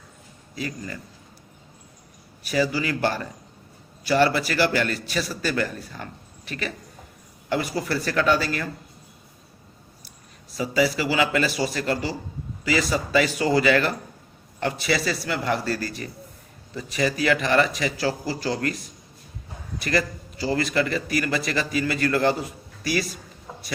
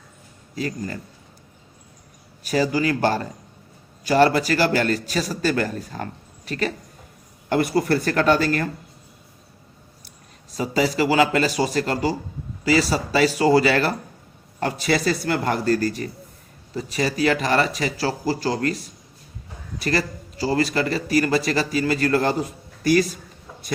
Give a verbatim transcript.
एक मिनट, छः दूनी बारह, चार बचेगा बयालीस, छः सत्ते बयालीस। हाँ ठीक है, अब इसको फिर से कटा देंगे हम। सत्ताईस का गुना पहले सौ से कर दो तो ये सत्ताईस सौ हो जाएगा। अब छः से इसमें भाग दे दीजिए तो छः ती अठारह, छः चौक को चौबीस, ठीक है, चौबीस कट गया, तीन बचेगा, तीन में जीरो लगा दो, तीस,